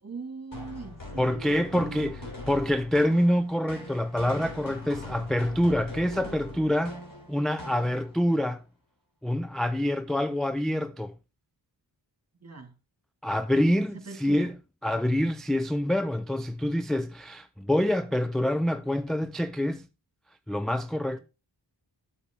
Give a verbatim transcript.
Uy, ¿Por sí. qué? Porque, porque el término correcto, la palabra correcta es apertura. ¿Qué es apertura? Una abertura, un abierto, algo abierto. Ya. ¿Qué es Abrir si, apertura? abrir si es un verbo. Entonces, si tú dices, voy a aperturar una cuenta de cheques, lo más correcto.